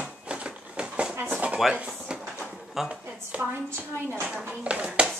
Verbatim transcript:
That's what? This, huh? It's fine china from England.